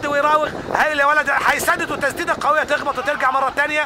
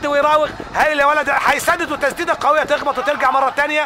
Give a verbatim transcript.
ويراوغ هايل يا ولد، هيسدد وتسديده قويه تخبط وترجع مره ثانيه.